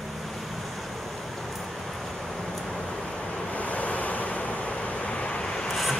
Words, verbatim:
(no speech)